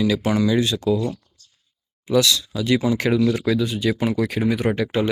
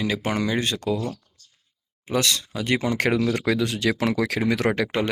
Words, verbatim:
ને પણ મેળવી શકો છો। પ્લસ હજી પણ ખેડૂત મિત્રો કહી દઉં છું, જે પણ કોઈ ખેડૂત મિત્રો ટ્રેક્ટર